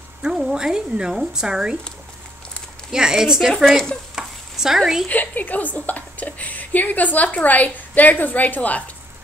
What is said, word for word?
Oh, well, I didn't know. Sorry. Yeah, it's different. Sorry. It goes left. Here it goes left to right. There it goes right to left.